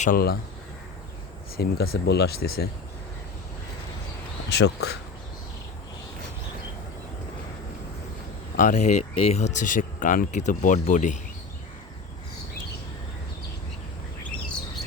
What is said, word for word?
মাশাআল্লাহ সিম গাছে বল আসতেছে। অশোক আর এই হচ্ছে সে কাঙ্ক্ষিত বটবডি।